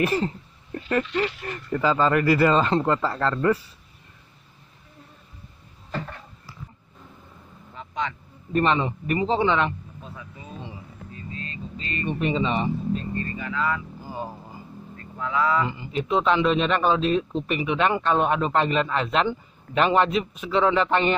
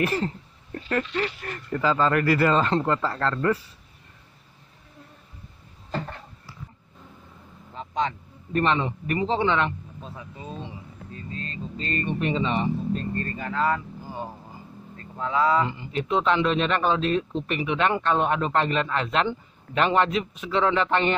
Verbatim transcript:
Kita taruh di dalam kotak kardus. delapan. Di mana? Di muka kena orang? Muka satu. Ini kuping. Kuping kena. Kuping kiri kanan. Oh. Di kepala. Mm-mm. Itu tandanya dang kalau di kuping tuh dang kalau ada panggilan azan, dang wajib segera datangi